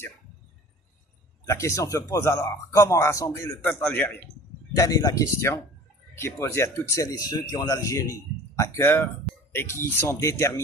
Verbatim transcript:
La question se pose alors, comment rassembler le peuple algérien? Telle est la question qui est posée à toutes celles et ceux qui ont l'Algérie à cœur et qui y sont déterminés.